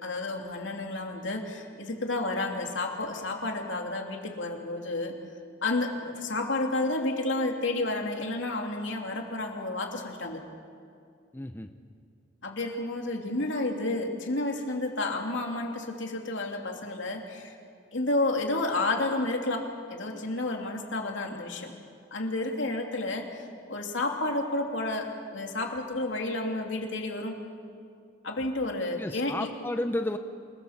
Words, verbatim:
அதாவது உங்க அண்ணனுங்கலாம் வந்து இதுக்கு தான் வராங்க. சாப்பா சாப்பாடுக்காக தான் வீட்டுக்கு வரும்போது, அந்த சாப்பாடுக்காக தான் வீட்டுக்குலாம் தேடி வரானுங்க. இல்லன்னா அவனுங்க ஏன் வரப்போறாங்க ஒரு வார்த்த சொல்லிட்டாங்க. ம்ஹ்ம். அப்படி இருக்கும்போது, என்னடா இது! சின்ன வயசுலேருந்து த அம்மா அம்மான்ட்டு சுத்தி சுத்தி வளர்ந்த பசங்கள, இந்த ஒ- ஏதோ ஒரு ஆதகம் இருக்கலாம். ஏதோ சின்ன ஒரு மனஸ்தாபம் தான் அந்த விஷயம். அந்த இருக்கிற இடத்துல ஒரு சாப்பாடு கூட போட சாப்பிடறதுக்கு கூட வழி இல்லாம வீடு தேடி வரும். அப்படின்ட்டு ஒரு இல்ல ஏன் சாப்பாடுன்றது